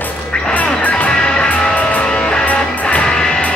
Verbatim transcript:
(no speech)